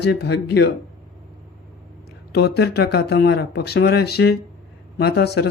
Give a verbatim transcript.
આજે ભાગ્ય તોતેર ટકા તમારા પક્ષમાં રહેશે. માતા સરસ્વતી